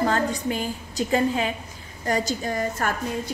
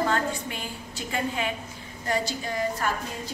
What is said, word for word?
जिसमें चिकन है, चिक, साथ में